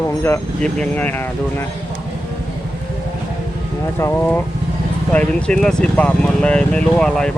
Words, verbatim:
ผมจะหยิบยังไงอ่ะดูนะนะเขาใส่เป็นชิ้นละสิบบาทหมดเลยไม่รู้อะไร